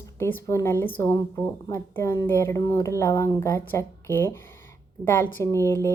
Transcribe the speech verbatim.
tea ಸ್ಪೂನಲ್ಲಿ ಸೋಂಪು ಮತ್ತು ಒಂದು ಎರಡು ಮೂರು ಲವಂಗ ಚಕ್ಕೆ ದಾಲ್ಚಿನ್ನಿ ಎಲೆ